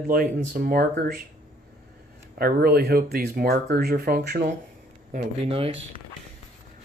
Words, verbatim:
Light and some markers. I really hope these markers are functional. That would be nice.